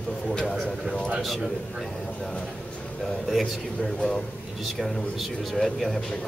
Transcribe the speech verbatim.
The four guys out there all to shoot it, and uh, uh, they execute very well. You just got to know where the shooters are at. You got to have great